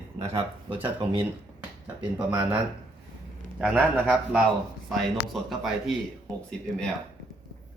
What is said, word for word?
นะครับรสชาติของมิ้นท์จะเป็นประมาณนั้นจากนั้นนะครับเราใส่นมสดเข้าไปที่หกสิบมิลลิลิตร